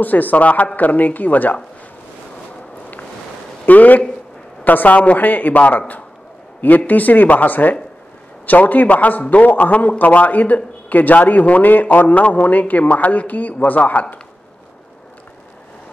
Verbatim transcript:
से सराहत करने की वजह, एक तसामुहे इबारत, ये तीसरी बहस है। चौथी बहस दो अहम कवाइद के जारी होने और न होने के महल की वजाहत।